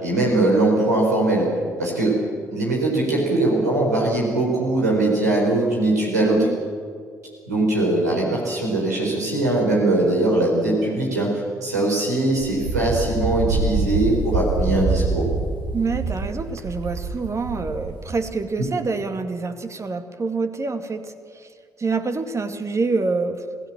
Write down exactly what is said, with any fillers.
et même, heu, l'emploi informel. Parce que les méthodes de calcul, elles vont vraiment varier beaucoup d'un média à l'autre, d'une étude à l'autre. Donc heu, la répartition des richesses aussi, hein, même, heu, d'ailleurs la dette publique, hein, ça aussi, c'est facilement utilisé pour appuyer un discours. Ouais, tu raison, parce que je vois souvent, heu, presque que ça d'ailleurs, hein, des articles sur la pauvreté, en fait. J'ai l'impression que c'est un sujet, heu